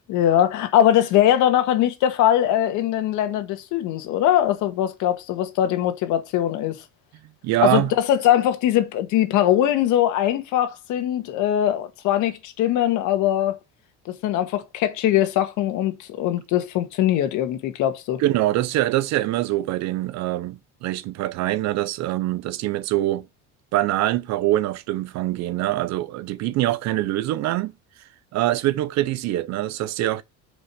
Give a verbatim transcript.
Ja, aber das wäre ja dann nachher nicht der Fall äh, in den Ländern des Südens, oder? Also was glaubst du, was da die Motivation ist? Also, Ja, dass jetzt einfach diese, die Parolen so einfach sind, äh, zwar nicht stimmen, aber das sind einfach catchige Sachen und, und das funktioniert irgendwie, glaubst du? genau, das ist ja, das ist ja immer so bei den ähm, rechten Parteien, ne, dass, ähm, dass die mit so banalen Parolen auf Stimmenfang gehen. Ne? Also die bieten ja auch keine Lösung an. Äh, es wird nur kritisiert. Ne? Das hast du ja auch